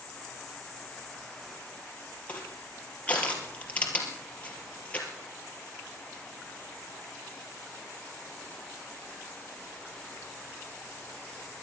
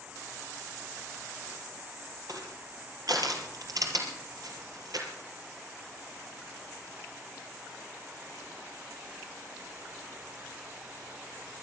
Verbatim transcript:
(no speech)